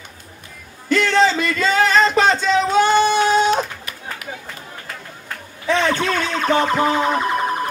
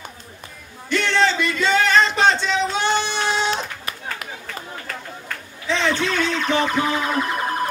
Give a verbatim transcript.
Ilé mi dé pàtẹ́wọ́ ẹ̀ tí kankan.